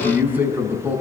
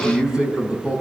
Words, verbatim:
do you think of the Pope?